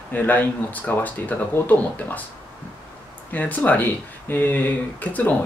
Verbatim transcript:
ライン を使わせていただこうと思ってます。えー、つまり、えー、結論を